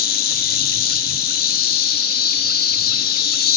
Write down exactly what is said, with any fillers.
(no speech)